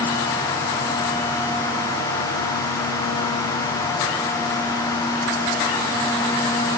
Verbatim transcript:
(no speech)